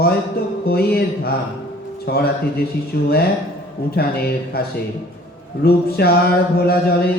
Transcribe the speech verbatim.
হয়তো খইয়ের ঘাম ছড়াতে যে শিশু এক উঠানের ঘাসে, রূপসার ঘোলা জলে